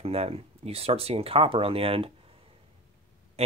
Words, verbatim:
from them. You start seeing copper on the end,